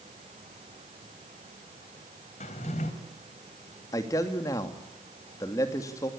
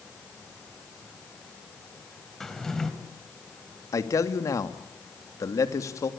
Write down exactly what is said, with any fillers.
I tell you now, the letters talk